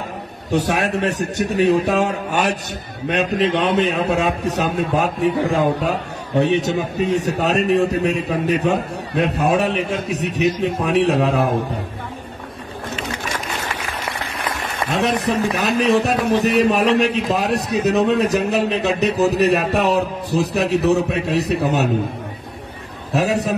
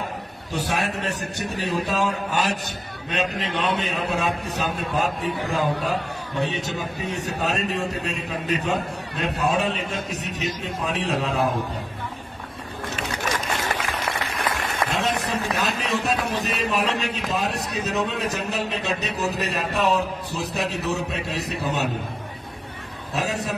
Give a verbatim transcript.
तो शायद मैं शिक्षित नहीं होता और आज मैं अपने गांव में यहाँ पर आपके सामने बात नहीं कर रहा होता और ये चमकते हुए सितारे नहीं होते मेरे कंधे पर, मैं फावड़ा लेकर किसी खेत में पानी लगा रहा होता। अगर संविधान नहीं होता तो मुझे ये मालूम है कि बारिश के दिनों में मैं जंगल में गड्ढे खोदने जाता और सोचता कि दो रुपए कहीं से कमा लूं। अगर